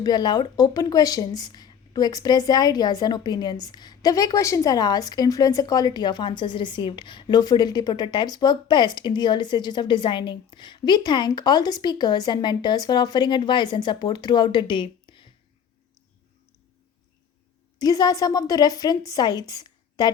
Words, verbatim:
be allowed open questions to express their ideas and opinions. The way questions are asked influence the quality of answers received. Low-fidelity prototypes work best in the early stages of designing. We thank all the speakers and mentors for offering advice and support throughout the day. These are some of the reference sites